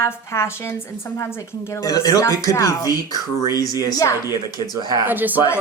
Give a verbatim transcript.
have passions, and sometimes it can get a little It'll, snuffed It could out. be the craziest yeah. idea that kids will have. But just but